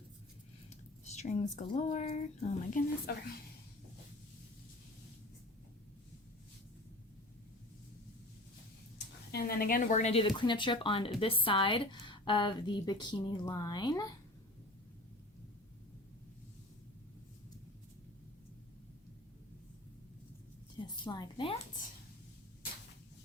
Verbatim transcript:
Strings galore. Oh my goodness. Okay. And then again, we're going to do the cleanup strip on this side of the bikini line. Just like that.